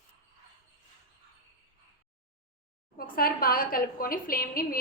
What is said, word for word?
ఒకసారి బాగా కలుపుకొని ఫ్లేమ్ని